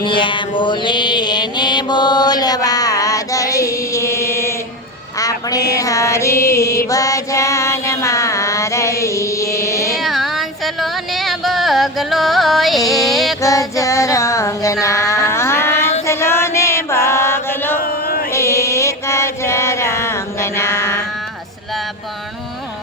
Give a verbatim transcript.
બોલે એને બોલવા દઈએ, આપણે હરી ભજનમાં રહીએ. હંસલો ને બગલો એક જ રંગના, હંસલો ને બગલો એક જ રંગના. હસલા પણ